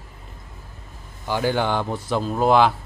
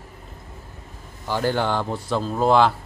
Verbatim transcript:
À, đây là một dòng loa